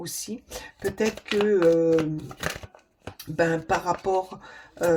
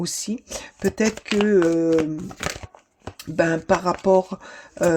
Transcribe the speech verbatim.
aussi. Peut-être que euh, ben, par rapport... Euh,